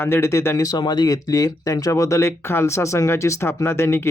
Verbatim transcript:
नांदेड येथे त्यांनी समाधी घेतली आहे. त्यांच्याबद्दल एक खालसा संघाची स्थापना त्यांनी केली.